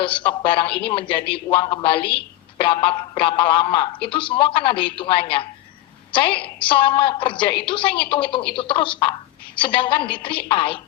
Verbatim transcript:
stok barang ini menjadi uang kembali berapa berapa lama. Itu semua kan ada hitungannya. Saya selama kerja itu saya ngitung-ngitung itu terus, Pak. Sedangkan di tiga I